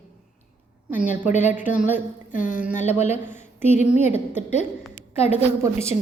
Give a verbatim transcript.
മഞ്ഞൾപ്പൊടിയിലിട്ടിട്ട് നമ്മൾ നല്ലപോലെ തിരുമ്മി എടുത്തിട്ട് കടുകൊക്കെ പൊട്ടിച്ചിട്ടുണ്ട്.